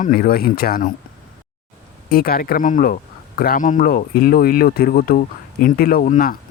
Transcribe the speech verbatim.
నిర్వహించాను. ఈ కార్యక్రమంలో గ్రామంలో ఇల్లు ఇల్లు తిరుగుతూ ఇంటిలో ఉన్న